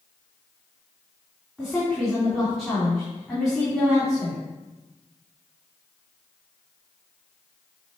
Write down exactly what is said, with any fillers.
The sentries on the bluff challenged and received no answer.